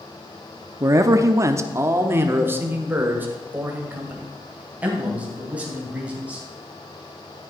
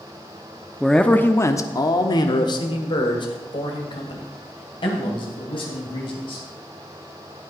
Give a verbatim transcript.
Wherever he went, all manner of singing birds bore him company, emblems of the whistling breezes.